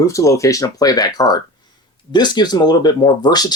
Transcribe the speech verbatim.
move to the location and play that card. This gives them a little bit more versatility